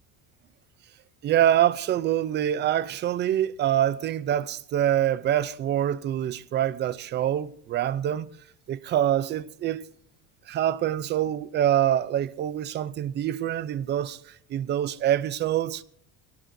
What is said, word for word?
Yeah, absolutely. Actually, uh, I think that's the best word to describe that show, random, because it it happens all uh, like always something different in those in those episodes.